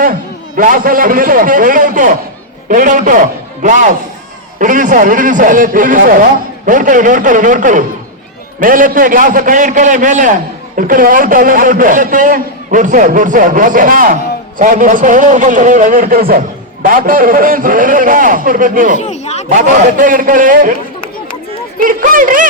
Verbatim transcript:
glass ಎಲ್ಲ ಎರಡೌಟು ಎರಡೌಟು glass ಹಿಡಿದಿ sir ಹಿಡಿದಿ sir ಹಿಡಿದಿ sir ನೋಡ್ಕೊಳ್ಳಿ ನೋಡ್ಕೊಳ್ಳಿ ನೋಡ್ಕೊಳ್ಳಿ ಮೇಲೆತ್ತಿ ಗ್ಲಾಸ್ ಕೈ ಇಟ್ಕೊಳ್ಳಿ ಮೇಲೆ ಇಟ್ಕೊಳ್ಳಿ ಔಟ್ ಅಲ್ಲ out good sir good sir ಓಕೆನಾ ಸರ್ ನೀವು ಇಟ್ಕೊಳ್ಳಿ ಸರ್ ಡಾಕ್ಟರ್ ಕೊಡ್ಬೇಕು ನೀವು ಡಾಕ್ಟರ್ ಗಟ್ಟಿಯಾಗಿ ಇಟ್ಕೊಳ್ಳಿ ಇಟ್ಕೊಳ್ರಿ